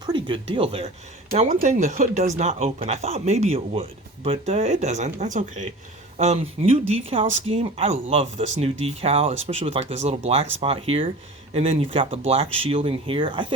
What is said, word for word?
pretty good deal there. Now, one thing, the hood does not open. I thought maybe it would, but uh, it doesn't. That's okay. Um, new decal scheme. I love this new decal, especially with like this little black spot here, and then you've got the black shielding here. I think